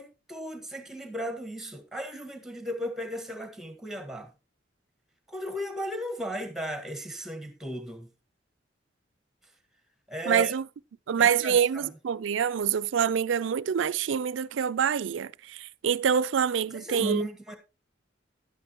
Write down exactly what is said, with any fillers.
Muito desequilibrado isso. Aí o Juventude depois pega, sei lá quem, o Cuiabá. Contra o Cuiabá ele não vai dar esse sangue todo. Mas, É, o, é mas viemos, engraçado. convenhamos, o Flamengo é muito mais time do que o Bahia. Então o Flamengo Mas é tem muito mais.